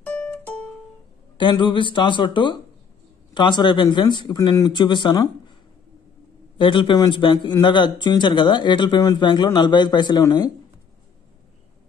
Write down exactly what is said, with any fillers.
Ten rupees transfer to transfer అయిపోయింది friends. ఇప్పుడు నేను మీకు చూపిస్తాను. ఎయిర్టెల్ పేమెంట్స్ బ్యాంక్ ఇందాక చూపించాను కదా, ఎయిర్టెల్ పేమెంట్స్ బ్యాంక్లో నలభై ఐదు పైసలే ఉన్నాయి.